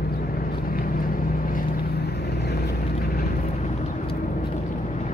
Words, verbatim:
(no speech)